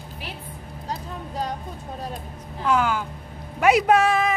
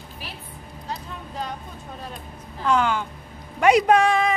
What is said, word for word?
Beats, that's from the food for the rabbit. Ah, bye bye.